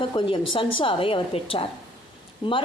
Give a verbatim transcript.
கொஞ்சம் சன்சாவை அவர் பெற்றார்.